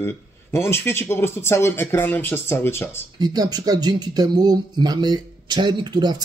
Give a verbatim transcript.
No on świeci po prostu całym ekranem przez cały czas. I na przykład dzięki temu mamy czerń, która w